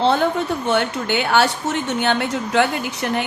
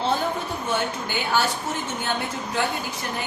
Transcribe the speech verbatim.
all over the world today आज पूरी दुनिया में जो ड्रग एडिक्शन है